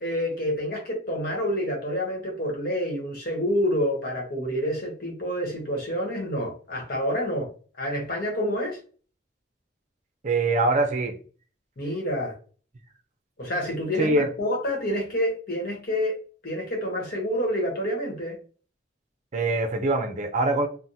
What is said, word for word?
eh, que tengas que tomar obligatoriamente por ley un seguro para cubrir ese tipo de situaciones, no. Hasta ahora no. ¿En España cómo es? Eh, ahora sí. Mira. O sea, si tú tienes sí. mascota, tienes que, tienes que, tienes que tomar seguro obligatoriamente. Eh, efectivamente. Ahora con